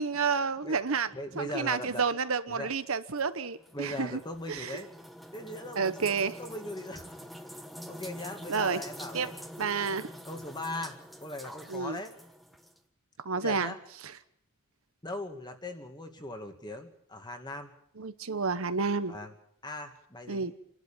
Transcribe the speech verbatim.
uh, chẳng hạn. Bây, Sau bây khi nào chị dồn ra được một dạ. ly trà sữa thì bây giờ là tốt minh rồi đấy. Ok. Ok nhá. Rồi, tiếp ba. Câu số ba. Câu này là câu khó ừ. đấy. Khó rồi à? Đâu là tên một ngôi chùa nổi tiếng ở Hà Nam? Ngôi chùa Hà Nam. À, A. Bài gì? Ừ.